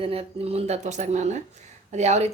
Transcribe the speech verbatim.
ಇದನ್ನು ನಿಮ್ಮ ಮುಂದೆ ತೋರ್ಸಕ್ಕೆ ನಾನು ಅದು ಯಾವ ರೀತಿ